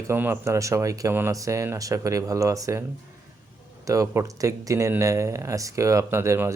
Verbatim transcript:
আপনারা সবাই কেমন আছেন? আশা করি ভালো আছেন। তো প্রত্যেক দিনের ন্যায় আজকেও আপনাদের মাঝে